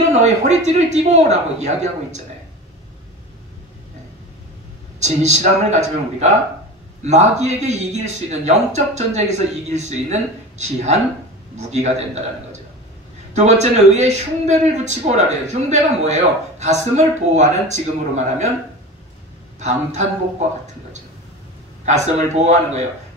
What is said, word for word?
너의 허리띠를 띠고 라고 이야기하고 있잖아요. 진실함을 가지면 우리가 마귀에게 이길 수 있는, 영적 전쟁에서 이길 수 있는 귀한 무기가 된다는 거죠. 두 번째는 의의 흉배를 붙이고 라고 해요. 흉배가 뭐예요? 가슴을 보호하는, 지금으로 말하면 방탄복과 같은 거죠. 가슴을 보호하는 거예요.